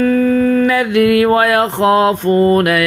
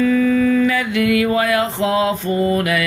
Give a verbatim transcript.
النذر ويخافون